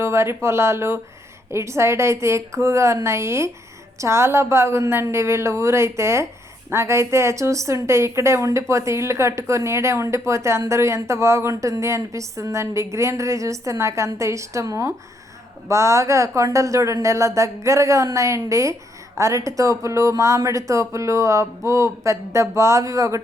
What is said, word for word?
వరి పొలాలు ఇటు సైడ్ అయితే ఎక్కువగా ఉన్నాయి. చాలా బాగుందండి వీళ్ళ ఊరైతే. నాకైతే చూస్తుంటే ఇక్కడే ఉండిపోతే, ఇల్లు కట్టుకొని ఈడే ఉండిపోతే అందరూ ఎంత బాగుంటుంది అనిపిస్తుందండి. గ్రీనరీ చూస్తే నాకు అంత ఇష్టము. బాగా కొండలు చూడండి ఎలా దగ్గరగా ఉన్నాయండి. అరటి తోపులు, మామిడి తోపులు, అబ్బో పెద్ద బావి ఒకటి